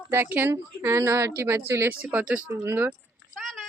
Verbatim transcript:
দেখেন নহাটি মাছ চলে এসছে, কত সুন্দর।